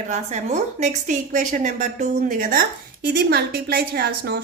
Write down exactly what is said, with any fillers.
రాసాము. Next equation number two ఉంది కదా, ఇది మల్టిప్లై చేయాల్సిన